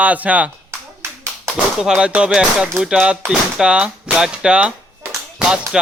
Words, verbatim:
আচ্ছা দ্রুত ফালাইতে হবে। একটা দুইটা তিনটা চারটা পাঁচটা